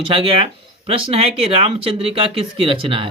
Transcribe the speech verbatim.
पूछा गया है। प्रश्न है कि रामचंद्रिका किसकी रचना है।